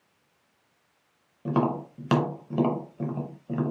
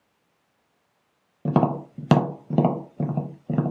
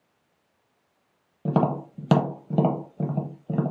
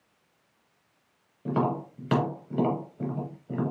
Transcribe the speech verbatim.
(no speech)